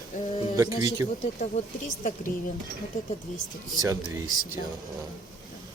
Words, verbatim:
Э, До значит, квитів? Вот это вот триста гривен, вот это двести гривен. Ця двісті, да. Ага.